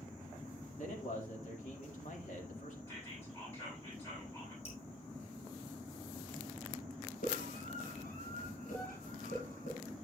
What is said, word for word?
Then it was that there came into my head the first...